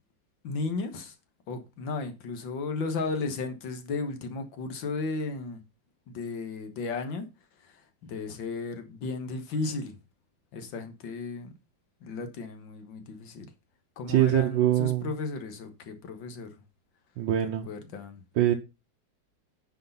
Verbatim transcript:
Niños, o no, incluso los adolescentes de último curso de, de, de año, debe ser bien difícil. Esta gente la tiene muy, muy difícil. Sí, ¿Cómo es eran sus algo profesores o qué profesor bueno. recuerdan? Pues